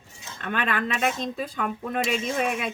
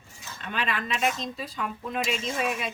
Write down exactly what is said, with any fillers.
আমার রান্নাটা কিন্তু সম্পূর্ণ রেডি হয়ে গেছে।